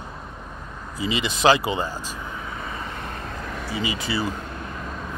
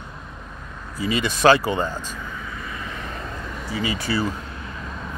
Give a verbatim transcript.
You need to cycle that. You need to